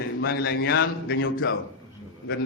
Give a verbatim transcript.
maa ngi lay ñaan nga ñëw Tiwaawan nga